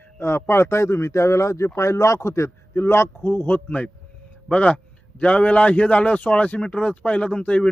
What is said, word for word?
पाळताय तुम्ही त्यावेळेला जे पाय लॉक होतात ते लॉक हो होत नाहीत. बघा ज्या वेळेला हे झालं सोळाशे मीटरच पहिला तुमचा